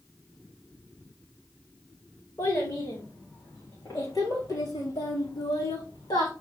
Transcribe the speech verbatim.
Hola, miren, estamos presentando a los